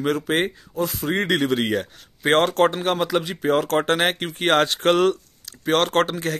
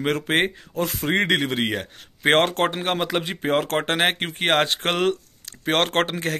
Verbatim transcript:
रुपए और free delivery है। प्योर कॉटन का मतलब जी प्योर कॉटन है, क्योंकि आजकल प्योर कॉटन क्या है